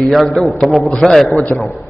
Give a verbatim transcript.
అంటే ఉత్తమ పురుష ఏకవచనం.